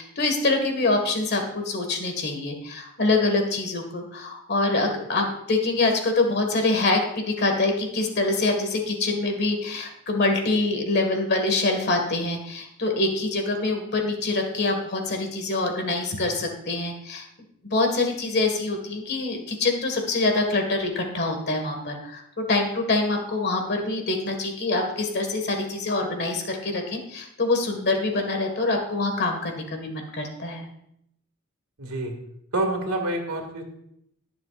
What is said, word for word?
तो इस तरह के भी ऑप्शंस आपको सोचने चाहिए, अलग-अलग चीज़ों को। और अग आप देखेंगे आजकल तो बहुत सारे हैक भी दिखाता है कि किस तरह से आप जैसे किचन में भी क मल्टी लेवल वाले शेल्फ आते हैं, तो एक ही जगह में ऊपर-नीचे रख के आप बहुत सारी चीज़ें ऑर्गनाइज़ कर सकते हैं। बहुत सारी चीज़ें ऐसी होती हैं कि किचन तो सबसे ज़्यादा क्लटर इकट्ठा होता है वहाँ पर। तो टाइम टू टाइम आपको वहाँ पर भी देखना चाहिए कि आप किस तरह से सारी चीज़ें ऑर्गनाइज़ करके रखें, तो वो सुंदर भी बना रहता है और आपको वहाँ काम करने का भी मन करता है। जी, तो मतलब एक और चीज़